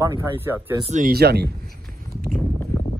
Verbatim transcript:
帮你看一下，检视一下你。